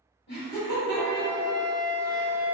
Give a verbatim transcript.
(no speech)